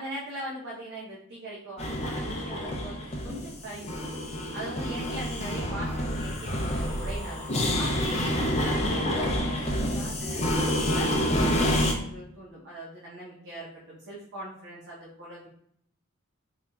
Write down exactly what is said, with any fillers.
அந்த நேரத்தில் வந்து பார்த்தீங்கன்னா இந்த டீ கிடைக்கும் கொஞ்சம் ப்ரைஸ் அது வந்து இயற்கையாக அது நிறைய மாற்றம் தூண்டும். அதாவது தன்னம்பிக்கையாக இருக்கட்டும், செல்ஃப் கான்ஃபிடன்ஸ், அது போல